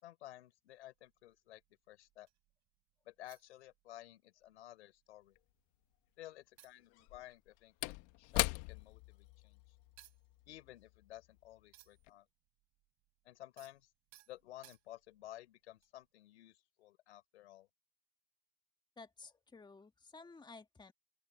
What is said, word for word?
Sometimes the item feels like the first step, but actually applying it's another story. Still, it's a kind of inspiring to think that shopping can motivate change, even if it doesn't always work out. And sometimes that one impulsive buy becomes something useful after all. That's true. Some items